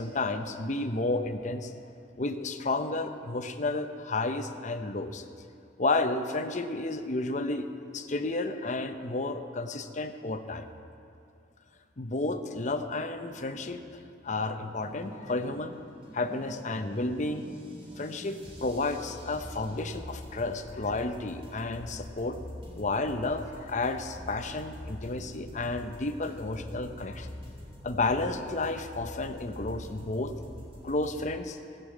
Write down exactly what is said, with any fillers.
sometimes be more intense with stronger emotional highs and lows, while friendship is usually steadier and more consistent over time. Both love and friendship are important for human happiness and well being. Friendship provides a foundation of trust, loyalty, and support, while love adds passion, intimacy, and deeper emotional connection. A balanced life often includes both close friends